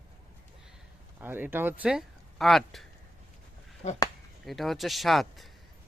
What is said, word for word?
আর এটা হচ্ছে আট, এটা হচ্ছে সাত,